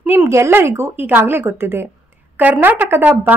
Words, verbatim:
ನಿಮ್ಗೆಲ್ಲರಿಗೂ ಈಗಾಗಲೇ ಗೊತ್ತಿದೆ, ಕರ್ನಾಟಕದ